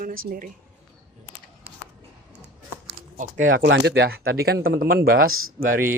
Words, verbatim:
sendiri. Oke, aku lanjut ya. Tadi kan teman-teman bahas dari